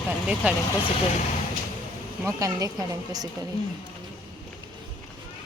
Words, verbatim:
મકાન દેખાડે પછી કરી મકાન દેખાડે પછી કરી